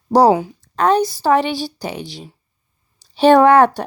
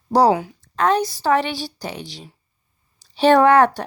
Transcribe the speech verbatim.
Bom, a história de Ted relata